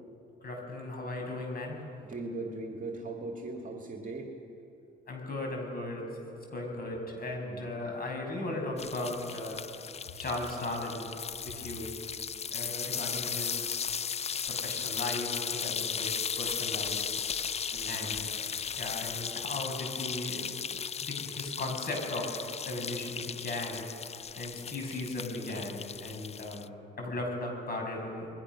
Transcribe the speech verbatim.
Good afternoon. How are you doing, man? Doing good, doing good. How about you? How's your day? I'm good. I'm good. It's, it's going good. And uh, I really want to talk about uh, Charles Darwin with you uh, regarding his professional life, as well as his personal life, and yeah, and how did he the- his concept of evolution began and speciesism began. And uh, I would love to talk about it